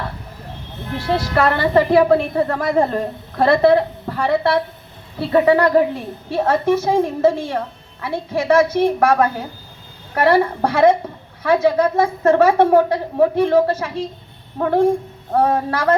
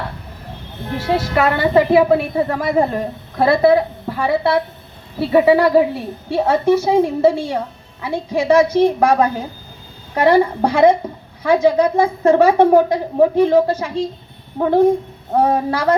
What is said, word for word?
विशेष कारणासाठी आपण इथे जमा झालोय. खरं तर भारतात ही घटना घडली ही अतिशय निंदनीय आणि खेदाची बाब आहे. कारण भारत हा जगातला सर्वात मोठा मोठी लोकशाही म्हणून नावा